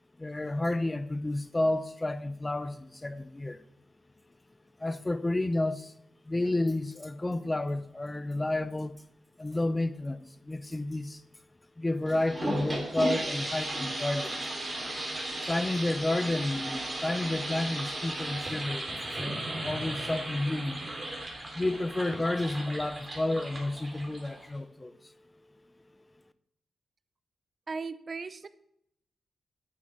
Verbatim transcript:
They're hardy and produce tall, striking flowers in the second year. As for perennials, daylilies or coneflowers are reliable and low maintenance. Mixing these give variety in both color and height in the garden. Timing their garden, timing their planting is key to ensure there's always something blooming. Do you prefer gardens with a lot of color or more suitable natural tones? I personally